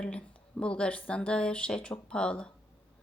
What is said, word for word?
Bulgaristan'da her şey çok pahalı.